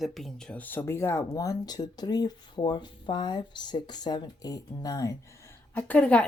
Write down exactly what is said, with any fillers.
the pinchos. So we got one, two, three, four, five, six, seven, eight, nine. I could have gotten